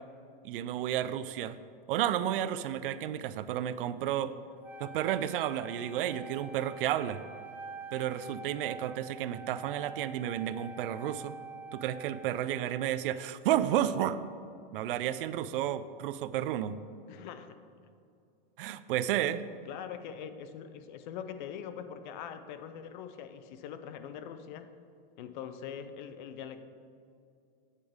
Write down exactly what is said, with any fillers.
y yo me voy a Rusia. O no, no me voy a Rusia, me quedo aquí en mi casa, pero me compro... Los perros empiezan a hablar y yo digo, hey, yo quiero un perro que habla. Pero resulta y me acontece que me estafan en la tienda y me venden un perro ruso. ¿Tú crees que el perro llegaría y me decía... ¿Me hablaría así en ruso, ruso perruno? Puede ser. Claro, es que eso, eso es lo que te digo, pues, porque ah, el perro es de Rusia y si se lo trajeron de Rusia, entonces el, el dialecto